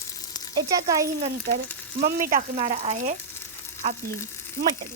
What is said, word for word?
याच्या काही नंतर मम्मी टाकणार आहे आपली मटण.